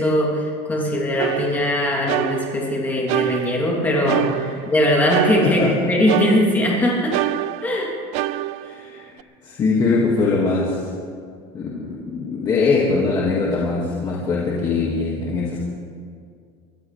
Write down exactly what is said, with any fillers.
considerarte ya alguna especie de guerrillero, pero de verdad que qué experiencia. Sí, creo que fue lo más, mm, de esto, ¿no? La anécdota más, más fuerte que viví en, en esos